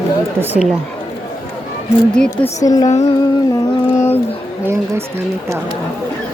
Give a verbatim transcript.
Dito sila. Nandito sila. Ayan guys, daming tao.